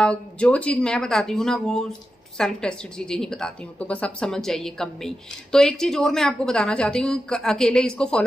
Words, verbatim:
जो चीज़ मैं बताती हूँ ना वो सेल्फ टेस्टेड चीजें ही बताती हूँ, तो बस आप समझ जाइए कम में ही। तो एक चीज और मैं आपको बताना चाहती हूँ, अकेले इसको फॉलो